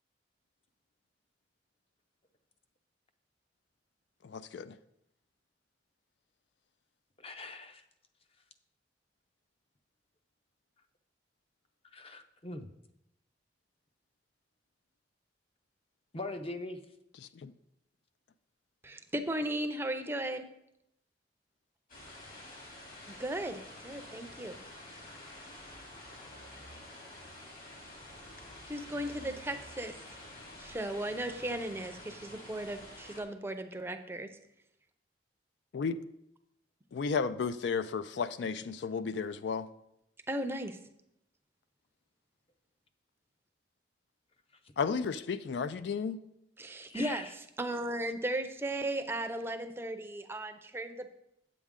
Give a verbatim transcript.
Well, that's good. Hmm. Morning, Jamie. Just Good morning. How are you doing? Good. Good. Thank you. Who's going to the Texas show? Well, I know Shannon is because she's the board of she's on the board of directors. we we have a booth there for Flex Nation, so we'll be there as well. Oh, nice. I believe you're speaking, aren't you, Dean? Yes, on Thursday at eleven thirty on Turn the